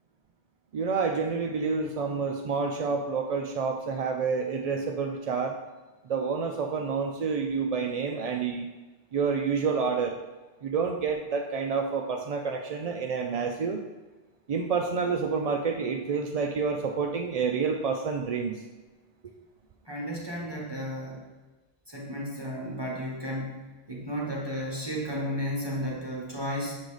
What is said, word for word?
You know, I genuinely believe some uh, small shop, local shops have a irreplaceable charm. The owners often knows you by name and y- your usual order. You don't get that kind of uh, personal connection in a massive, impersonal supermarket. It feels like you are supporting a real person dreams. I understand that uh, segments, uh, but you can ignore that uh, sheer convenience and that uh, choice